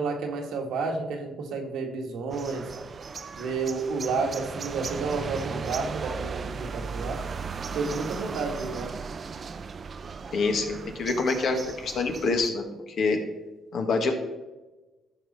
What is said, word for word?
lá que é mais selvagem, que a gente consegue ver bisões, ver o, o lago assim, já tem uma vontade, tem muita vontade de ir lá. Isso, tem que ver como é que é a questão de preço, né? Porque andar de